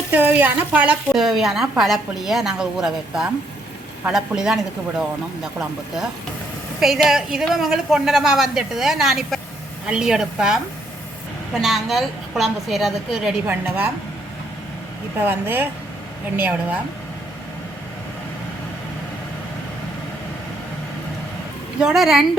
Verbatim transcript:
தேவையான பழப்பு தேவையான பழப்புளியை நாங்கள் ஊற வைப்போம். பழப்புளி தான் இதுக்கு விடணும் இந்த குழம்புக்கு. இப்போ இதை இதுவும் உங்களுக்கு பொன்னரமாக வந்துட்டுது. நான் இப்போ அள்ளி எடுப்பேன். இப்போ நாங்கள் குழம்பு செய்கிறதுக்கு ரெடி பண்ணுவோம். இப்போ வந்து எண்ணெயை விடுவோம். இதோட ரெண்டு